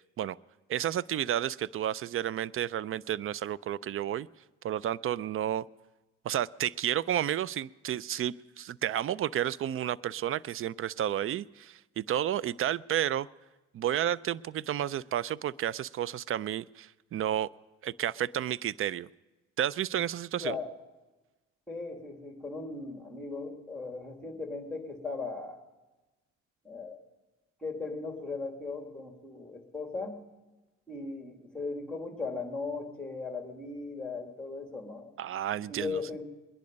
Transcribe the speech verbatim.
Bueno, esas actividades que tú haces diariamente realmente no es algo con lo que yo voy, por lo tanto no, o sea, te quiero como amigo, sí, sí, sí, te amo porque eres como una persona que siempre ha estado ahí y todo y tal, pero voy a darte un poquito más de espacio porque haces cosas que a mí no, eh, que afectan mi criterio. ¿Te has visto en esa situación? Claro, sí, sí, sí, con un amigo eh, recientemente que estaba, eh, que terminó su relación con su esposa y se dedicó mucho a la noche, a la bebida y todo eso, ¿no? Ah, Y yo entiendo, sí.